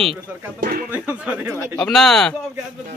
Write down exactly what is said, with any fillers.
अपना